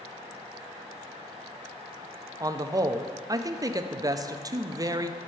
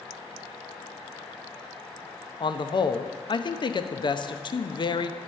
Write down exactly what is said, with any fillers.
On the whole, I think they get the best of two very